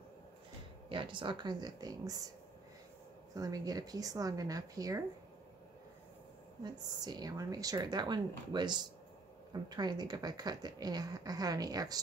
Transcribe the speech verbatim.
Yeah, just all kinds of things. So let me get a piece long enough here. Let's see, I want to make sure that one was, I'm trying to think if I cut the, I had any extra.